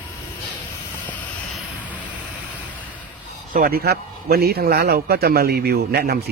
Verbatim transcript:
สวัสดีครับวันนี้ทางร้านเราก็จะมารีวิวแนะนำ